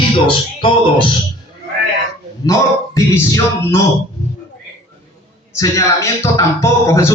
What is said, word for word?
unidos todos. No división, no. Señalamiento tampoco. Jesús